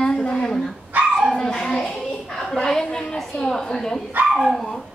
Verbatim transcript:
Bayan yang nasa ulan? Oo.